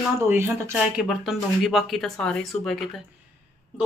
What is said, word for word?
ना धोए हैं तो चाय के बर्तन दूंगी, बाकी तो सारे सुबह के तो